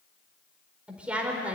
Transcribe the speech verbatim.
A piano player